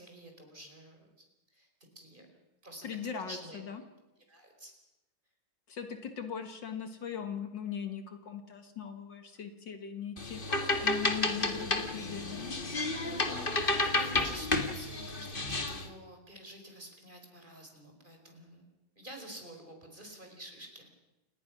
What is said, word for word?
скорее это уже такие просто Придираются, личные да? придираются. Все-таки ты больше на своем мнении каком-то основываешься, идти или не идти на мнение других людей, да? Каждую ситуацию, каждую ее пережить и воспринять по-разному, поэтому я за свой опыт, за свои шишки.